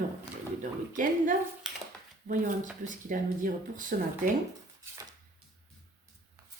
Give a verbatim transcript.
On va aller dans le week-end. Voyons un petit peu ce qu'il a à nous dire pour ce matin.